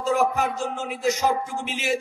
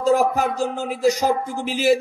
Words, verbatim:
রক্ষার জন্য নিজের সবটুকু বিলিয়ে